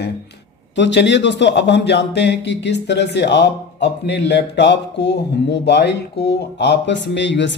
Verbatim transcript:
तो चलिए दोस्तों, अब हम जानते हैं कि किस तरह से आप अपने लैपटॉप को, मोबाइल को आपस में यूएसबी